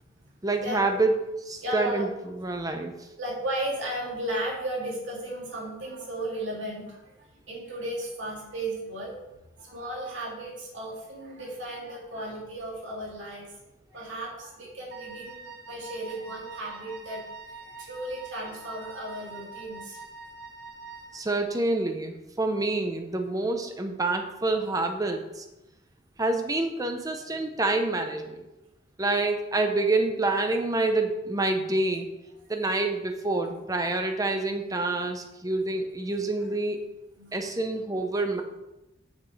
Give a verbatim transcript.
Like Yeah, habits that yeah. improve our life. Likewise, I am glad we are discussing something so relevant in today's fast paced world. Small habits often define the quality of our lives. Perhaps we can begin by sharing one habit that truly transformed our routines. Certainly, for me, the most impactful habits has been consistent time management. Like I begin planning my the, my day the night before, prioritizing tasks, using using the Eisenhower